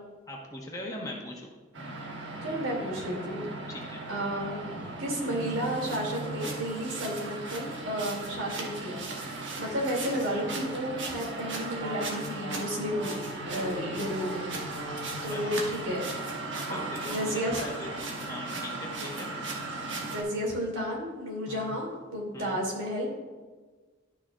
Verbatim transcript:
आप पूछ रहे हो या मैं पूछूं? चलो मैं पूछ लेती हूँ। ठीक है। किस महिला शासक ने दिल्ली सल्तनत पर शासन किया? मतलब ऐसे लगा लो कि जो शायद पहली मुस्लिम ठीक है। हाँ, रज़िया रज़िया सुल्तान, नूरजहाँ, मुमताज़ महल,